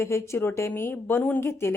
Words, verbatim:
हे चिरोटे मी बनवून घेतलेले